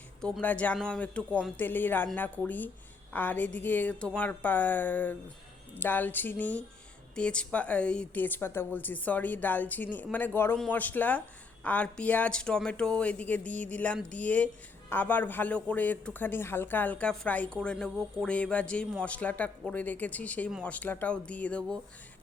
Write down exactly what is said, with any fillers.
তোমরা জানো আমি একটু কম তেলেই রান্না করি। আর এদিকে তোমার ডালচিনি তেজপা এই তেজপাতা বলছি সরি ডালচিনি মানে গরম মশলা আর পেঁয়াজ টমেটো এদিকে দিয়ে দিলাম, দিয়ে আবার ভালো করে একটুখানি হালকা হালকা ফ্রাই করে নেব। করে এবার যেই মশলাটা করে রেখেছি সেই মশলাটাও দিয়ে দেবো।